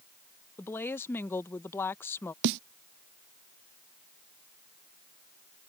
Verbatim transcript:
The blaze mingled with the black smoke.